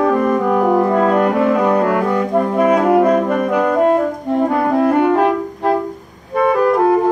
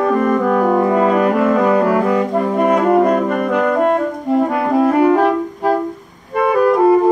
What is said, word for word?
(no speech)